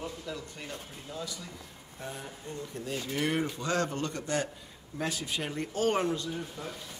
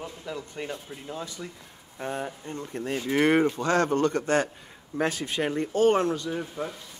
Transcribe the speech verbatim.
I think that'll clean up pretty nicely. Uh, and look in there, beautiful. Have a look at that massive chandelier, all unreserved, folks.